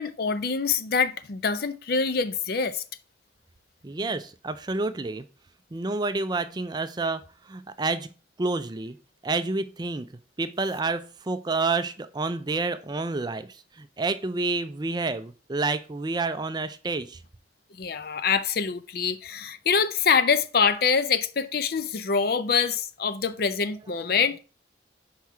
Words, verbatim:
an audience that doesn't really exist. Yes, absolutely. Nobody watching us uh, as closely as we think. People are focused on their own lives. Yet we behave like we are on a stage. Yeah, absolutely. You know, the saddest part is expectations rob us of the present moment.